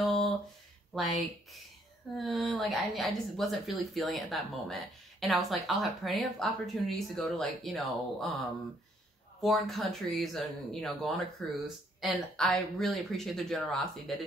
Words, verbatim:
like, uh, like I, I just wasn't really feeling it at that moment. And I was like, I'll have plenty of opportunities to go to like, you know, um, foreign countries and, you know, go on a cruise. And I really appreciate the generosity that it